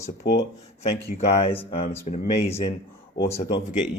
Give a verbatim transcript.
support. Thank you guys. Um, it's been amazing. Also, don't forget